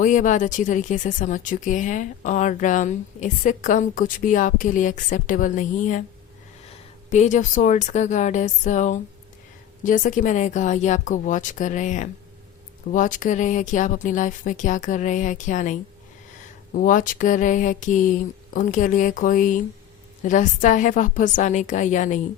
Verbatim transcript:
वो ये बात अच्छी तरीके से समझ चुके हैं और इससे कम कुछ भी आपके लिए एक्सेप्टेबल नहीं है। पेज ऑफ सोर्ड्स का कार्ड है। सो जैसा कि मैंने कहा, ये आपको वॉच कर रहे हैं, वॉच कर रहे हैं कि आप अपनी लाइफ में क्या कर रहे हैं क्या नहीं, वॉच कर रहे हैं कि उनके लिए कोई रास्ता है वापस आने का या नहीं।